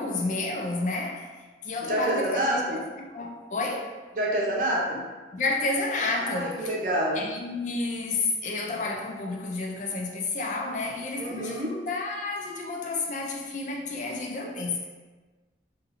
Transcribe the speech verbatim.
os meus, né? Que eu de artesanato? Oi? De artesanato? De artesanato. Ah, que legal. Eles, eu trabalho com público de educação especial, né? E eles têm uma dificuldade de motricidade fina que é gigantesca.